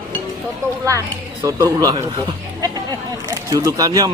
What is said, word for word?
Soto ular. Soto ular. Julukannya